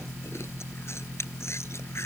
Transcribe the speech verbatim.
(no speech)